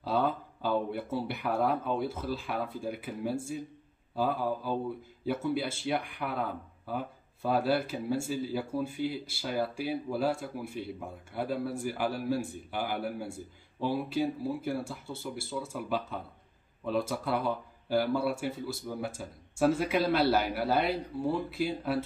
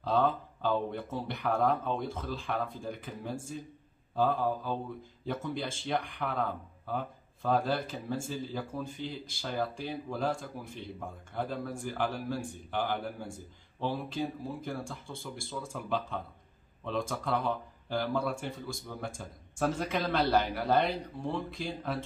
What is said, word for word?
أو يقوم بحرام أو يدخل الحرام في ذلك المنزل أو, أو يقوم بأشياء حرام، فذلك المنزل يكون فيه الشياطين ولا تكون فيه بركة. هذا منزل على المنزل على المنزل وممكن ممكن أن تحدث بسورة البقرة ولو تقرأها مرتين في الأسبوع مثلا. سنتكلم عن العين. العين ممكن أن